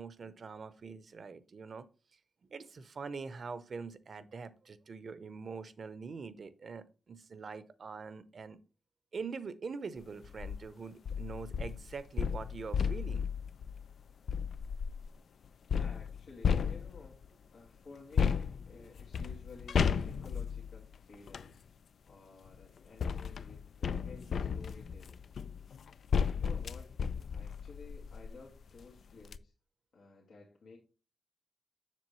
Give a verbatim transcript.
emotional drama feels right, you know. It's funny how films adapt to your emotional need. Uh, It's like an, an indiv- invisible friend who knows exactly what you're feeling. Actually, you know, uh, for me, uh, it's usually psychological thrillers or anything with heavy storytelling. You know what? Actually, I love those films uh, that make